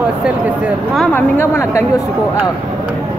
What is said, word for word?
Self-serve. Mama minga mwana kangi osiko awa.